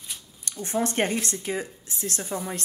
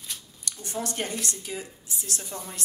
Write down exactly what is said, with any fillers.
au fond, ce qui arrive, c'est que c'est ce format ici